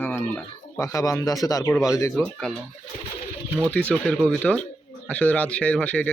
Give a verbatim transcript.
পাখা বান্ধা আছে, তারপর বাজে দেখবো কালো মতি চোখের কবিতর। আসলে রাজশাহীর ভাষায়